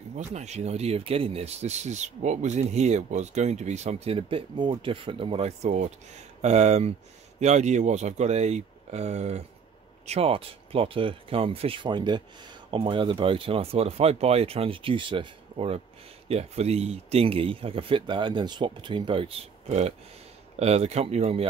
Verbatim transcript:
it wasn't actually an idea of getting this. This is what was in here was going to be something a bit more different than what I thought. Um, the idea was I've got a uh, chart plotter come fish finder on my other boat, and I thought if I buy a transducer or a yeah for the dinghy, I could fit that and then swap between boats. But uh, the company rang me